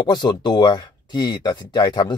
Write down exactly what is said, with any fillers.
บอกว่าส่วนตัวที่ตัดสินใจทำหนัง